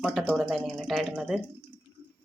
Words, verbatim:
മുട്ടത്തോട് തന്നെയാണ് കേട്ടോ ഇടുന്നത്.